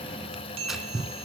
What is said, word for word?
(no speech)